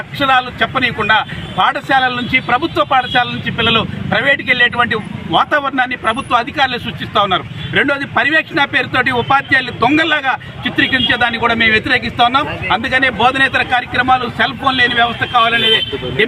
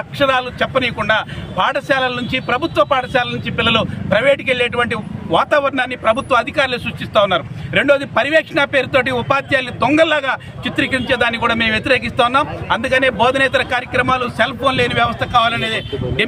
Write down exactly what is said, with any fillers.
అక్షరాలు చెప్పనీయకుండా పాఠశాలల నుంచి ప్రభుత్వ పాఠశాలల నుంచి పిల్లలు ప్రైవేట్కి వెళ్ళేటువంటి వాతావరణాన్ని ప్రభుత్వ అధికారులు సృష్టిస్తూ ఉన్నారు. రెండోది పర్యవేక్షణ పేరుతోటి ఉపాధ్యాయులు దొంగల్లాగా చిత్రీకరించేదాన్ని కూడా మేము వ్యతిరేకిస్తూ ఉన్నాం. అందుకనే బోధనేతర కార్యక్రమాలు, సెల్ ఫోన్ లేని వ్యవస్థ కావాలనేది